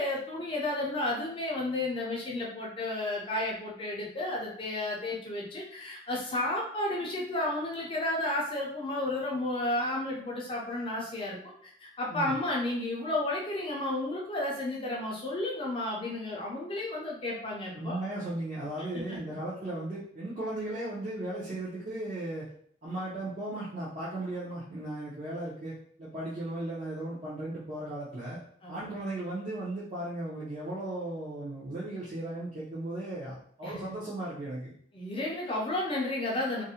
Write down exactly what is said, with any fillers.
துணி ஏதாவது இருந்தா அதுவுமே வந்து இந்த மிஷின்ல போட்டு காய போட்டு எடுத்து அத தே தேய்ச்சு வச்சு, அ சாப்பாடு விஷயத்துல அவனுங்களுக்கு ஏதாவது ஆசை இருக்குமா, ஒரு தடவ மு ஆம்லெட் போட்டு சாப்பிடணும்னு ஆசையா இருக்கும். அப்ப ம். "அம்மா நீங்க இவ்ளோ உழைக்கிறீங்கம்மா, உங்களுக்கும் ஏதாவது செஞ்சு தரேம்மா, சொல்லுங்கம்மா" அப்படின்னு அவங்களே வந்து கேட்பாங்க இப்போ. உண்மையா சொன்னீங்க. அதாவது இந்த காலத்துல வந்து பெண் குழந்தைகளே வந்து வேலை செய்றதுக்கு அம்மாகிட்ட "போம்மா நான் பார்க்க முடியாதும்மா. நான் எனக்கு வேலை இருக்கு. இல்ல படிக்கணும். இல்ல நான் ஏதோ ஒண்ணு பண்றேன்ட்டு" போற காலத்துல, ஆண் ஆமா. குழந்தைகள் வந்து வந்து பாருங்க உங்களுக்கு எவ்வளோ உதவிகள் செய்றாங்கன்னு கேட்கும்போதே, அவ்வளோ சந்தோஷமா இருக்கு எனக்கு. இறைவனுக்கு அவ்ளோ நன்றிங்க. அதாவது